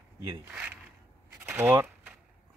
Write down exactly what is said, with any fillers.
ये देखिए। और